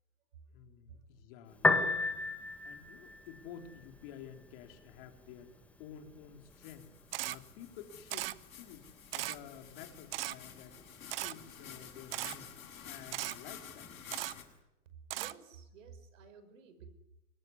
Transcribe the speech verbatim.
Mm, yeah, yeah. And you know, the- both U P I and cash have their own own strength. Uh, people should choose the methods uh, that suit uh, their needs and lifestyle. Yes, yes, I agree.